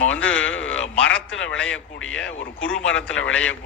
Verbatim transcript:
வந்து மரத்துல விளையக்கூடிய ஒரு குறு மரத்துல விளையக்கூடிய